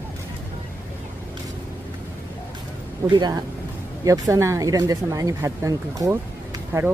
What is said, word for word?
우리가 엽서나 이런 데서 많이 봤던 그곳